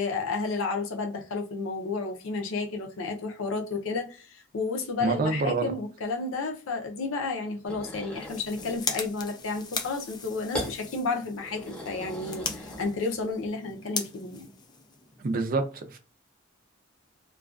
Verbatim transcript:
اهل العروسه بقى اتدخلوا في الموضوع وفي مشاكل وخناقات وحوارات وكده، ووصلوا بقى الموضوع يكبر للمحاكم غلط. والكلام ده. فدي بقى يعني خلاص، يعني احنا مش هنتكلم في قايمه ولا بتاع، انتوا خلاص انتوا ناس شاكين بعض في المحاكم، فيعني انتوا ليه وصلون ايه اللي احنا هنتكلم فيهم يعني. بالظبط.